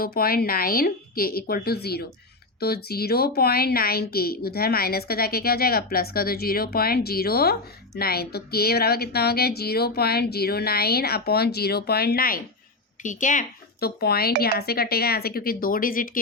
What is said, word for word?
Point nine के equal to zero, तो zero point nine के उधर माइनस का जाके क्या हो जाएगा प्लस का, तो ज़ीरो पॉइंट ज़ीरो नाइन, तो के बराबर कितना हो गया zero point zero nine upon zero point nine. ठीक है, तो पॉइंट यहाँ से कटेगा यहाँ से, क्योंकि दो डिजिट के